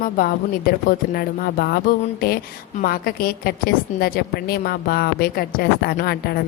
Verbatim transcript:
మా బాబు నిద్రపోతున్నాడు, మా బాబు ఉంటే మా అక్క కేక్ కట్ చేస్తుందా చెప్పండి, మా బాబే కట్ చేస్తాను అంటాడు.